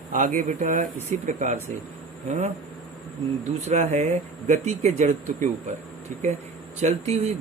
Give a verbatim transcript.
आगे बेटा इसी प्रकार से हाँ, दूसरा है गति के जड़त्व के ऊपर, ठीक है। चलती हुई